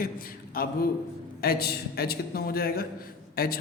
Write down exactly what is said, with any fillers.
अब H H कितना हो जाएगा, एच